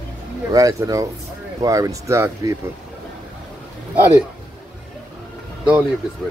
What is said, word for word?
Right now, firing start, people. Addy, don't leave this way.